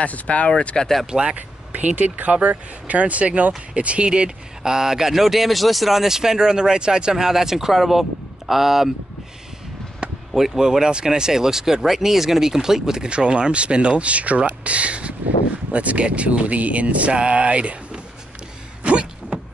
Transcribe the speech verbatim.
Its power, it's got that black painted cover, turn signal, it's heated, uh, got no damage listed on this fender on the right side somehow. That's incredible. Um, what, what else can I say? Looks good. Right knee is going to be complete with the control arm, spindle, strut. Let's get to the inside.